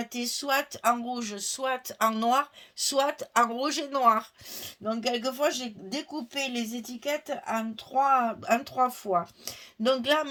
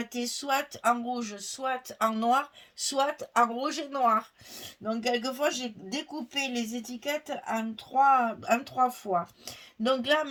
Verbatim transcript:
été soit en rouge, soit en noir, soit en rouge et noir. Donc, quelquefois, j'ai découpé les étiquettes en trois, en trois fois. Donc là,